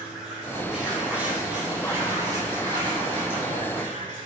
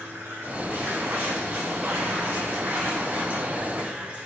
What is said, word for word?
(no speech)